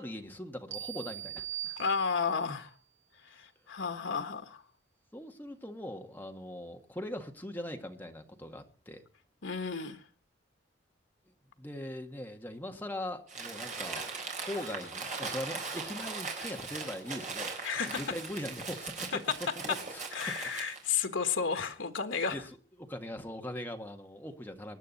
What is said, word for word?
る家に住んだことがほぼないみたいな。ああ、はあはあはあ。そうするともう、あの、これが普通じゃないかみたいなことがあって、うん。でね、じゃあ今更、もうなんか、郊外に、まあ、それはね、駅前に一軒家建てればいいですけど、絶対無理なんで、すごそう。お金が。です。お金が、そのお金が、まあ、あの、多くじゃ足らん